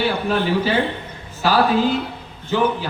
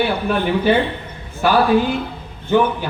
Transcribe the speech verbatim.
अपना लिमिटेड, साथ ही जो